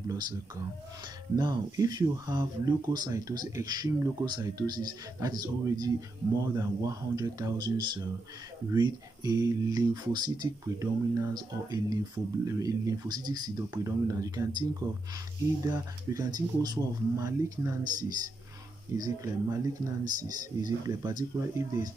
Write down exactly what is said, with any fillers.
blood cell count. Now, if you have leukocytosis, extreme leukocytosis, that is already more than one hundred thousand cells with a lymphocytic predominance or a, lympho, a lymphocytic pseudopredominance, you can think of either, you can think also of malignancies. Is it like malignancies? Is it like particularly if there is